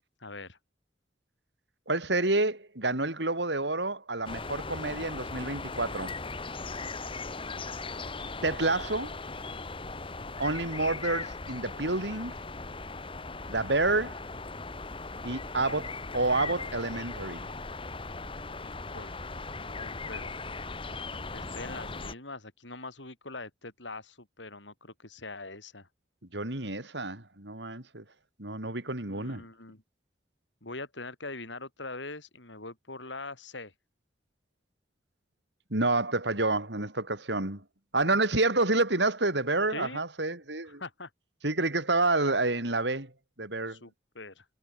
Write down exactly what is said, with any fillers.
A ver. ¿Cuál serie ganó el Globo de Oro a la mejor comedia en dos mil veinticuatro? Ted Lasso, Only Murders in the Building, The Bear y Abbott o Abbott Elementary. Estoy en las mismas. Aquí nomás ubico la de Ted Lasso, pero no creo que sea esa. Yo ni esa, no manches. No, no ubico ninguna. Mm, voy a tener que adivinar otra vez y me voy por la C. No, te falló en esta ocasión. Ah, no, no es cierto, sí le atinaste, The Bear. ¿Sí? Ajá, sí, sí, sí. Sí, creí que estaba al- en la B, The Bear. Súper.